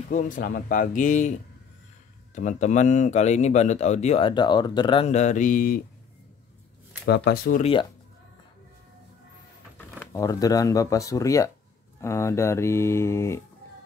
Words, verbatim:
Assalamualaikum, selamat pagi teman-teman. Kali ini Bandut Audio ada orderan dari Bapak Surya. Orderan Bapak Surya uh, dari